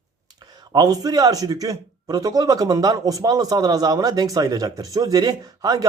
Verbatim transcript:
Avusturya Arşidükü protokol bakımından Osmanlı sadrazamına denk sayılacaktır. Sözleri hangi